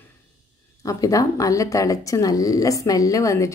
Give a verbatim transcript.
അപ്പോൾ ഇതാ നല്ല തിളച്ച് നല്ല സ്മെല്ല് വന്നിട്ട്